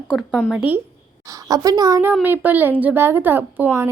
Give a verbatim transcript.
കുറുപ്പമ്മടി. അപ്പം ഞാനും അമ്മ ഇപ്പോൾ ലഞ്ച് ബാഗ് തപ്പുവാണ്.